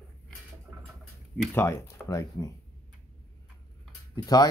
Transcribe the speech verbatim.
you tie it like me. You tie